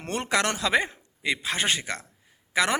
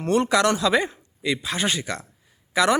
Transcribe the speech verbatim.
মূল কারণ হবে এই ভাষা শেখা। কারণ